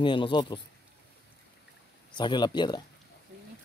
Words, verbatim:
Ni de nosotros. Saque la piedra.